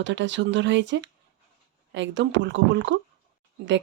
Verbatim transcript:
কতটা সুন্দর হয়েছে, একদম ফুলকো ফুলকো। দেখ